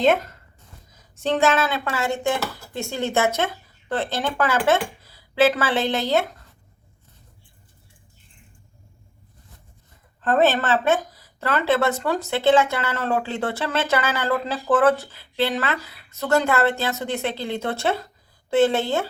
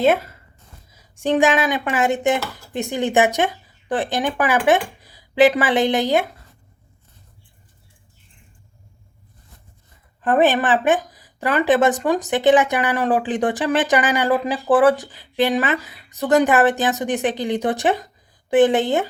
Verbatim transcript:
એ સિંગદાણાને પણ આ રીતે પીસી લીધા છે, તો એને પણ આપણે પ્લેટમાં લઈ લઈએ। હવે એમાં આપણે ત્રણ ટેબલ સ્પૂન શેકેલા ચણાનો લોટ લીધો છે। મેં ચણાના લોટને કોરો જ પેનમાં સુગંધ આવે ત્યાં સુધી શેકી લીધો છે, તો એ લઈએ।